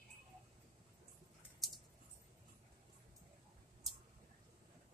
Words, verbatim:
(no speech)